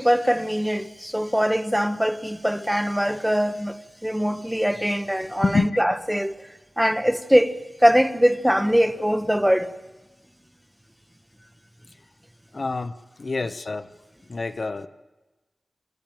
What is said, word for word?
super convenient. So, for example, people can work uh, remotely, attend and online classes, and stay connect with family across the world. Um, yes, uh, like uh,